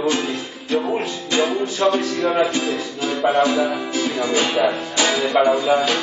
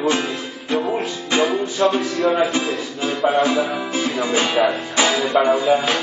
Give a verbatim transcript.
Jo vull, jo vull som i siga una expressió, no de paraula, sinó veritat, de paraula